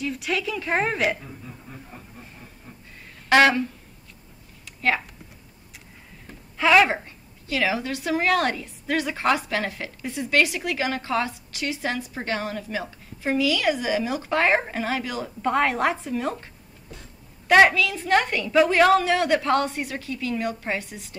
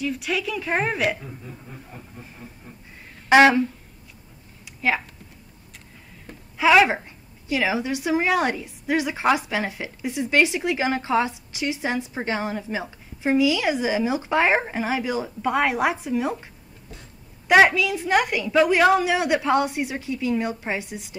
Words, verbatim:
You've taken care of it. Um, yeah. However, you know, there's some realities. There's a cost benefit. This is basically going to cost two cents per gallon of milk. For me, as a milk buyer, and I buy lots of milk, that means nothing. But we all know that policies are keeping milk prices stable.